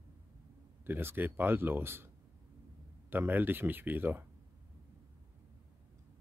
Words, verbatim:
denn es geht bald los. Da melde ich mich wieder.